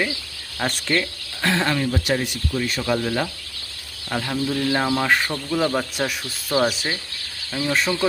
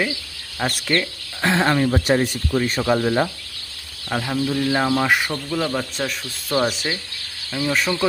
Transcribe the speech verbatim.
আজকে আমি বাচ্চা রিসিভ করি সকালবেলা। আলহামদুলিল্লাহ আমার সবগুলা বাচ্চা সুস্থ আছে। আমি অসংখ্য